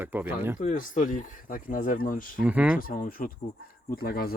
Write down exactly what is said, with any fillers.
tak powiem, tak, nie? Tu jest stolik taki na zewnątrz, mhm. przy samym środku butla gazowa.